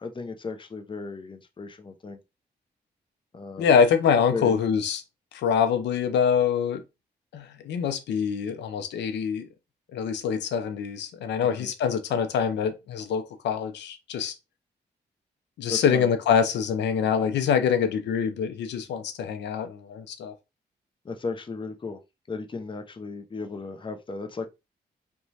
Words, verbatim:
I think it's actually a very inspirational thing. Yeah, I Um, think my uncle, very who's probably about he must be almost eighty, at least late seventies, and I know he Mhm. spends a ton of time at his local college just just That's sitting in the nice. classes and hanging out, like, he's not getting a degree, but he just wants to hang out and learn stuff. That's actually really cool that he can actually be able to have that. That's like